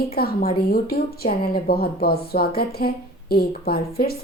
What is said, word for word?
का हमारे YouTube channel में बहुत बहुत स्वागत है। एक बार फिर से